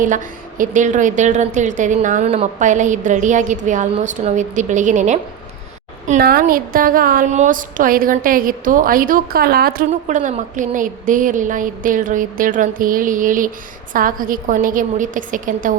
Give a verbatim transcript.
ಇಲ್ಲ. ಎದ್ದೇಳ್ರು ಎದ್ದೇಳ್ರು ಅಂತ ಹೇಳ್ತಾ ಇದ್ದೀನಿ. ನಾನು ನಮ್ಮ ಅಪ್ಪ ಎಲ್ಲ ಇದ್ದು ರೆಡಿಯಾಗಿದ್ವಿ. ಆಲ್ಮೋಸ್ಟ್ ನಾವು ಎದ್ದು ಬೆಳಗ್ಗೆನೇ ನಾನು ಇದ್ದಾಗ ಆಲ್ಮೋಸ್ಟ್ ಐದು ಗಂಟೆ ಆಗಿತ್ತು. ಐದು ಕಾಲು ಆದ್ರೂ ಕೂಡ ನಮ್ಮ ಮಕ್ಳು ಇನ್ನೂ ಇದ್ದೇ ಇರಲಿಲ್ಲ. ಎದ್ದೇಳ್ರು ಎದ್ದೇಳ್ರು ಅಂತ ಹೇಳಿ ಹೇಳಿ ಸಾಕಾಗಿ ಕೊನೆಗೆ ಮುಡಿ ತೆಗ್ಸೋಕ್ಕೆ ಅಂತ